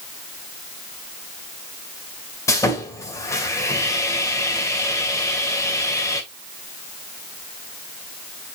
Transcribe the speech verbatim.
(no speech)